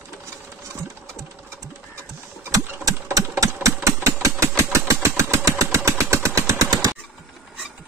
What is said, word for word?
(no speech)